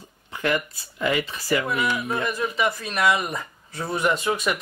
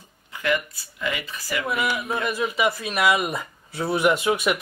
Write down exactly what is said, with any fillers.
prête à être servie. Et voilà le résultat final. Je vous assure que cette